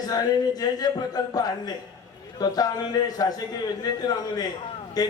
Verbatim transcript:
शाळेने जे जे प्रकल्प आणले स्वतः आणले शासकीय योजनेतून आणले ते